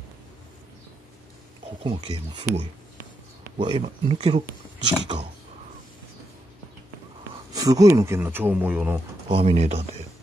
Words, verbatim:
ここの毛もすごい。うわ、今、抜ける時期か。すごい抜けるな、超模様のターミネーターで。